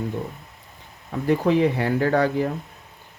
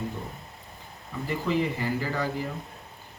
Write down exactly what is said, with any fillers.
दो। अब देखो ये हंड्रेड आ गया,